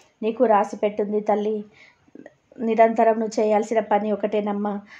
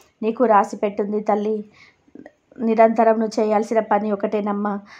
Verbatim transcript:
నీకు రాసి పెట్టుంది తల్లి. నిరంతరం నువ్వు చేయాల్సిన పని ఒకటేనమ్మా,